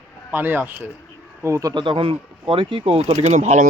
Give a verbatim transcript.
পানি আসে, কবুতরটা তখন করে কি, কবুতরটা কিন্তু ভালো